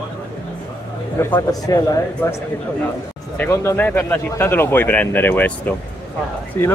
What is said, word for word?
L'ho fatto sia là, questo che poi là. Secondo me per la città te lo puoi prendere questo. Ah, sì,